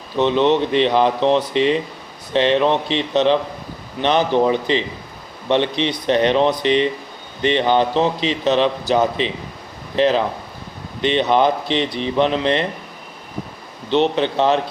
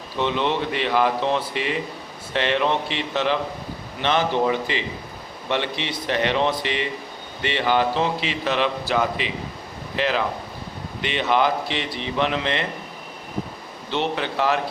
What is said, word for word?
तो लोग देहातों से शहरों की तरफ ना दौड़ते बल्कि शहरों से देहातों की तरफ जाते। पैरा, देहात के जीवन में दो प्रकार